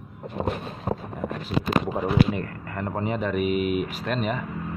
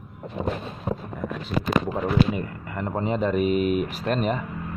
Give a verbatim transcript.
Nah, di sini kita buka dulu ini handphonenya dari stand ya.